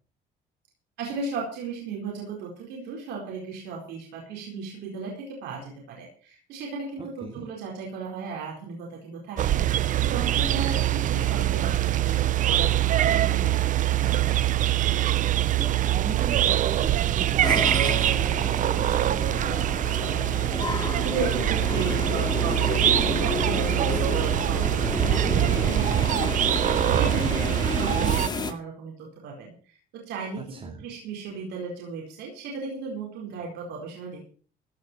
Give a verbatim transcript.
আসলে সবচেয়ে বেশি নির্ভরযোগ্য তথ্য কিন্তু সরকারি কৃষি অফিস বা কৃষি বিশ্ববিদ্যালয় থেকে পাওয়া যেতে পারে। তো সেখানে কিন্তু ওকে। তথ্যগুলো যাচাই করা হয় আর আধুনিকতা কিন্তু থাকে। তো গবেষণার কিন্তু সরকারি তথ্যগুলো পড়া কিন্তু বেশ নিরাপদ। তো অনলাইনে কিন্তু তথ্য কিন্তু যাচাই করা যায়। এক্ষেত্রে কিন্তু নির্ভরযোগ্য অপশন কিন্তু সবচেয়ে বেশি সহজ হয়। এবং সরকারি ওয়েবসাইটে কিন্তু আপনি নানা রকমের তথ্য পাবেন। তো চাইলে কিন্তু আচ্ছা। কৃষি বিশ্ববিদ্যালয়ের যে ওয়েবসাইট সেটাতে কিন্তু নতুন গাইড বা গবেষণা দেখতে